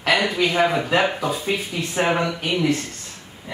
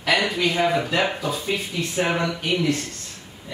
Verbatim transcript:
And we have a depth of fifty-seven indices.